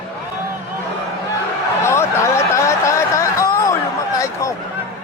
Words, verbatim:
Oh, tayo, tayo, tayo, tayo. Oh, yung matay ko.